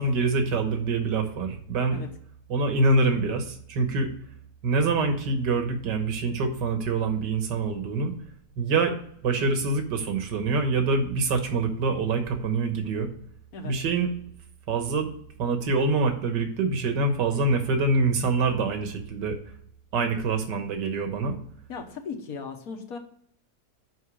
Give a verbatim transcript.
gerizekalıdır diye bir laf var. Ben evet. ona inanırım biraz. Çünkü ne zaman ki gördük yani bir şeyin çok fanatiği olan bir insan olduğunu, ya başarısızlıkla sonuçlanıyor ya da bir saçmalıkla olay kapanıyor gidiyor. Evet. Bir şeyin fazla fanatiği olmamakla birlikte bir şeyden fazla nefret eden insanlar da aynı şekilde aynı klasmanda geliyor bana. Ya tabii ki ya sonuçta